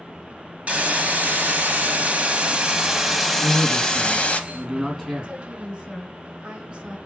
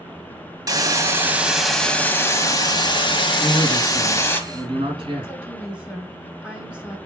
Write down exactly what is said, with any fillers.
Oh, that's nice. I do not care.